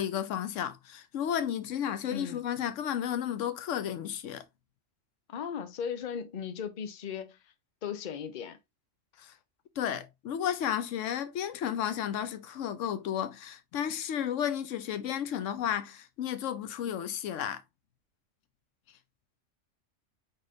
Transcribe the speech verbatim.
一个方向。如果你只想修艺术嗯。方向，根本没有那么多课给你学。啊，所以说你就必须都选一点。对，如果想学编程方向，倒是课够多，但是如果你只学编程的话，你也做不出游戏来。